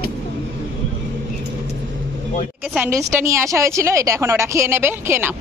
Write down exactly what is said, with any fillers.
স্যান্ডউইচটা নিয়ে আসা হয়েছিল, এটা এখন ওরা খেয়ে নেবে। খেয়ে নাও।